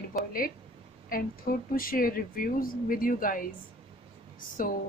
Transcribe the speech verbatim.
boil it and thought to share reviews with you guys. So